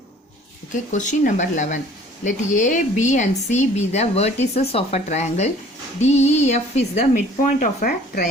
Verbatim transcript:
Okay, question number eleven. Let A, B and C be the vertices of a triangle. D E F is the midpoint of a triangle.